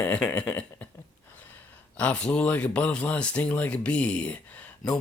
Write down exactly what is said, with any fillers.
I flew like a butterfly, sting like a bee.